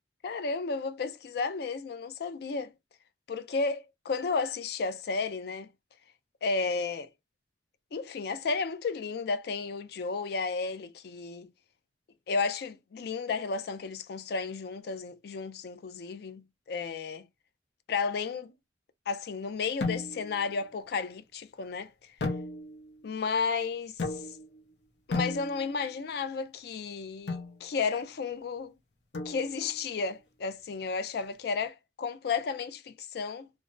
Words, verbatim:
Caramba, eu vou pesquisar mesmo, eu não sabia. Porque quando eu assisti a série, né? É... Enfim, a série é muito linda, tem o Joe e a Ellie, que eu acho linda a relação que eles constroem juntas, juntos, inclusive. É... Para além, assim, no meio desse cenário apocalíptico, né? Mas, mas eu não imaginava que, que era um fungo que existia. Assim, eu achava que era completamente ficção.